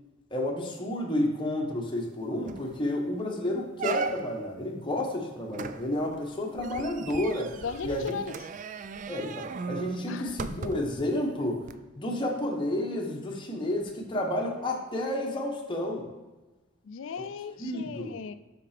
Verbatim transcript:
é um absurdo ir contra o seis por um, porque o brasileiro quer trabalhar, ele gosta de trabalhar, ele é uma pessoa trabalhadora. E a, gente, é, a gente tinha que seguir um exemplo dos japoneses, dos chineses, que trabalham até a exaustão. Gente!